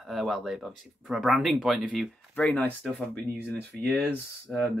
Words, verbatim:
Uh, well, they obviously, from a branding point of view, very nice stuff. I've been using this for years. Um,